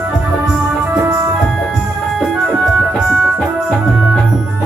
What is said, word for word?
(no speech)